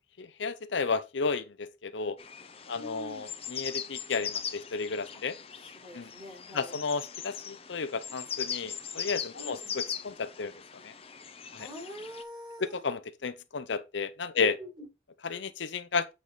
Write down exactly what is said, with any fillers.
ひ部屋自体は広いんですけど、あの、2LDK ありまして、一人暮らしで。うん。広いですね、ただ、そはい。の引き出しというか、タンスに、とりあえず物をすごい突っ込んじゃってるんですよね。はあい。服とかあ。も適当に突っ込んじゃって、なんで、仮に知人が